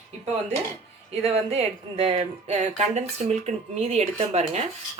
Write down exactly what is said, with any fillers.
இப்போ வந்து இதை வந்து இந்த கண்டென்ஸ்டு மில்க் மீதி எடுத்தேன் பாருங்கள்,